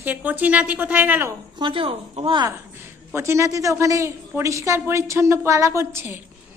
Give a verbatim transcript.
সে কচি নাতি কোথায় গেল? খোঁজো। বাবা, কচি নাতি তো ওখানে পরিষ্কার পরিচ্ছন্ন পালা করছে।